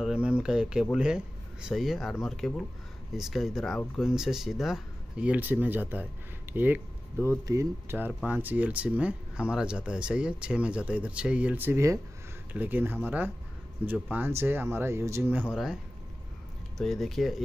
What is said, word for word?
M M का एक cable है, सही है, आर्मर केबल। इसका इधर आउटगोइंग से सीधा ई एल सी में जाता है। एक दो तीन चार पाँच ई एल सी में हमारा जाता है, सही है, छः में जाता है। इधर छः ई एल सी भी है, लेकिन हमारा जो पाँच है हमारा यूजिंग में हो रहा है। तो ये देखिए